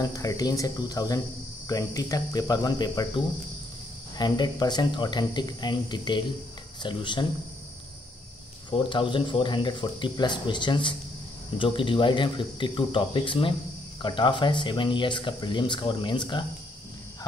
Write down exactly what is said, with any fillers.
Thirteen से two thousand twenty तक paper one paper two hundred percent authentic and detailed solution, four thousand four hundred forty plus questions जो कि divide हैं fifty to topics में। Cut off है seven years का prelims का और मेंस का।